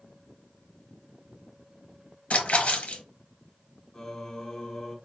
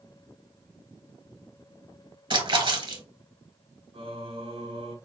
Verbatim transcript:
(no speech)